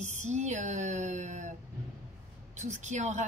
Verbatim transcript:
Ici, euh, tout ce qui est en rapport